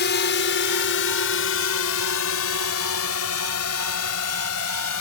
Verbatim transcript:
(no speech)